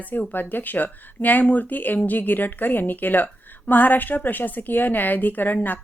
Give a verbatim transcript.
चे उपाध्यक्ष न्यायमूर्ती एम जी गिरटकर यांनी केलं। महाराष्ट्र प्रशासकीय न्यायाधिकरण